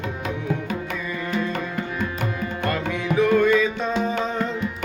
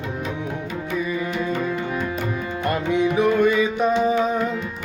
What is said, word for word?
আমি লয়ে তার